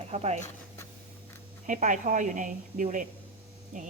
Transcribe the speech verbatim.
เข้าไปให้ปลายท่ออยู่ในบิวเลตอย่างนี้